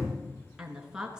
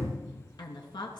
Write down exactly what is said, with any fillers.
And the fox